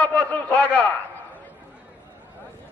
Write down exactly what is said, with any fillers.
पासून स्वागत.